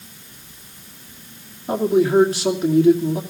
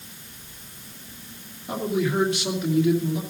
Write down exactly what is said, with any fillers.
Probably heard something you didn't look